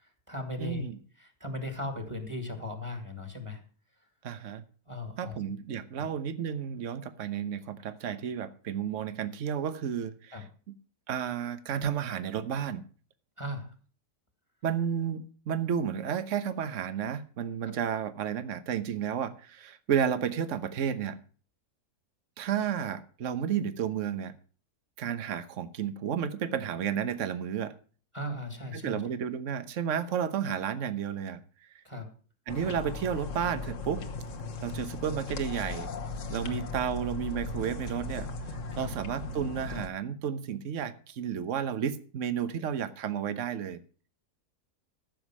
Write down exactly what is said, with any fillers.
ถ้าไม่ได้ อืม ถ้าไม่ได้เข้าไปพื้นที่เฉพาะมากอะเนาะ ใช่ไหม? อะฮะ เอถ้าอ ผมอยากเล่าๆ นิดหนึ่ง ย้อนกลับไปใน ในความประทับใจที่แบบเป็นมุมมองในการเที่ยว ก็คือ ครับ อ่า การทำอาหารในรถบ้าน อา มัน มันดูเหมือน อา แค่ทำอาหารนะ มัน มันจะอะไรนักหนา แต่จริง ๆ แล้วอะ เวลาเราไปเที่ยวต่างประเทศเนี่ย ถ้าเราไม่ได้อยู่ในตัวเมืองเนี่ย การหาของกิน ผมว่ามันก็เป็นปัญหาเหมือนกันนะในแต่ละมื้ออะ อา ๆ ใชถ้าเกิดเราไม่่ ๆ ๆ ได้ดูล่วงหน้า ใช่ไหม เพราะเราต้องหาร้านอย่างเดียวเลยอะ ครับ อันนี้เวลาไปเที่ยวรถบ้านเสร็จปุ๊บ เราเจอซูเปอร์มาร์เก็ตใหญ่ ๆ เรามีเตา เรามีไมโครเวฟในรถเนี่ย เราสามารถตุนอาหาร ตุนสิ่งที่อยากกิน หรือว่าเราลิสต์เมนูที่เราอยากทำเอาไว้ได้เลย